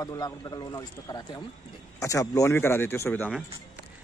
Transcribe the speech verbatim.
दो लाख रुपए का लोन इस पे कराते हम। अच्छा, आप लोन भी करा देते हो सुविधा में।